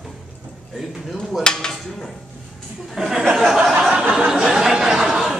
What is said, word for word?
He knew what he was doing.